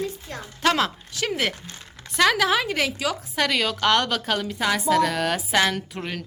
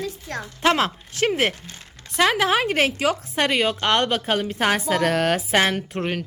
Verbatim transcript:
İstiyorum. Tamam. Şimdi sende hangi renk yok? Sarı yok. Al bakalım bir tane sarı. Sen turuncu.